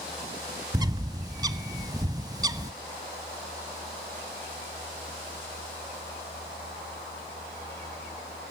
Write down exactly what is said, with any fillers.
(no speech)